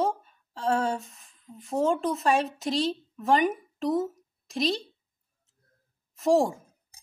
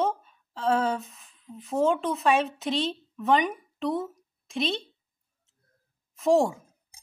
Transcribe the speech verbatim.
four to five three one two three four